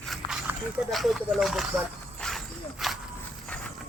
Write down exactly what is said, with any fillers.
Minsan ako ito kalobot ba?